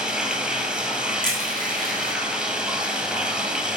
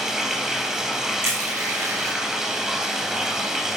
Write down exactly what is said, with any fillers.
(no speech)